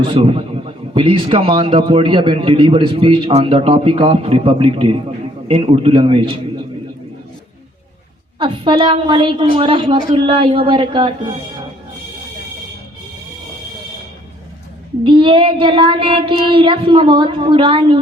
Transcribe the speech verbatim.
So, please come on the podium and deliver a speech on the topic of Republic Day in Urdu language. Assalamu alaikum wa rahmatullahi wa barakatuh. दिए जलाने की रस्म बहुत पुरानी